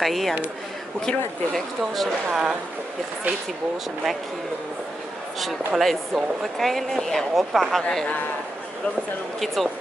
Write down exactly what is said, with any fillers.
על, הוא כאילו הדירקטור של היחסי ציבור של מק, כאילו, של כל האזור וכאלה, באירופה, קיצור.